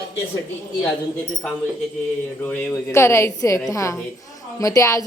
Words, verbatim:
त्यासाठी ती अजून त्याचे काम त्याचे डोळे वगैरे करायचे आहेत. हा, मग ते अजून